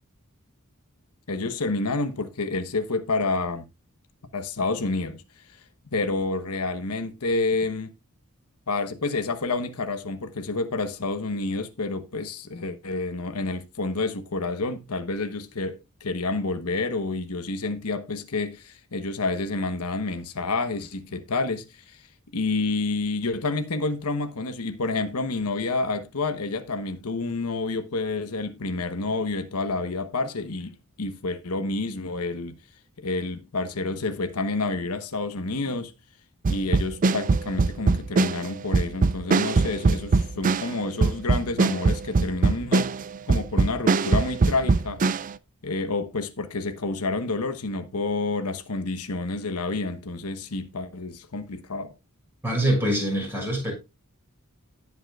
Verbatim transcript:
Ellos terminaron porque él se fue para, para Estados Unidos, pero realmente, parce, pues esa fue la única razón porque él se fue para Estados Unidos, pero pues eh, eh, no, en el fondo de su corazón, tal vez ellos que, querían volver o y yo sí sentía pues que ellos a veces se mandaban mensajes y qué tales. Y yo también tengo el trauma con eso. Y por ejemplo, mi novia actual, ella también tuvo un novio, pues el primer novio de toda la vida, parce, y, y fue lo mismo. El, el parcero se fue también a vivir a Estados Unidos y ellos prácticamente como que terminaron por eso. Entonces, no sé, eso- esos son como esos grandes amores que terminan no como por una ruptura muy trágica, eh, o pues porque se causaron dolor, sino por las condiciones de la vida. Entonces, sí, parce, es complicado. Parce, pues en el caso